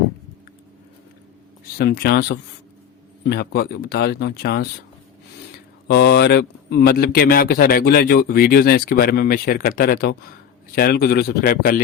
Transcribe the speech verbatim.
Some chance of, मैं आपको बता देता हूँ चांस, और मतलब कि मैं आपके साथ रेगुलर जो वीडियोस हैं इसके बारे में मैं शेयर करता रहता हूँ। चैनल को जरूर सब्सक्राइब कर लें।